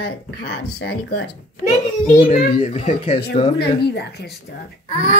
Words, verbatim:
har det særlig godt. Men lige hun er lige ved at kaste op. Ja, hun er lige ved at kaste op.